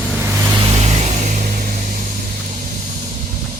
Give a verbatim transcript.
(no speech)